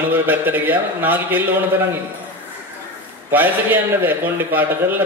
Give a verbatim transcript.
අනුගම පැත්තට ගියාම නාගි කෙල්ල ඕන තරම් ඉන්නේ. වයස කියන්න බෑ කොණ්ඩේ පාට කරලා